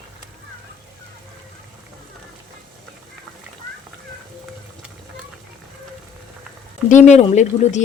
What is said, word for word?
ডিমের অমলেটগুলো দিয়ে